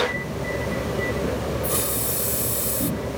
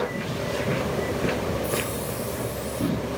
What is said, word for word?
(no speech)